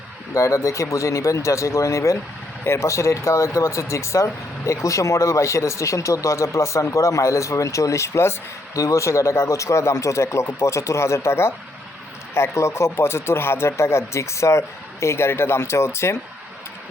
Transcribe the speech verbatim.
গাড়িটা দেখে বুঝে নেবেন, যাচাই করে নেবেন। এর পাশে রেড কালার দেখতে পাচ্ছেন জিক্সার, একুশে মডেল, বাইশে রেজিস্ট্রেশন, চোদ্দো হাজার প্লাস রান করা, মাইলেজ পাবেন চল্লিশ প্লাস, দুই বছর গাড়িটা কাগজ করা, দাম চলছে এক লক্ষ পঁচাত্তর হাজার টাকা। এক লক্ষ পঁচাত্তর হাজার টাকা জিক্সার এই গাড়িটার দাম চা হচ্ছে।